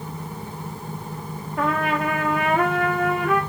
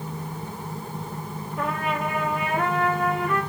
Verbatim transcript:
(no speech)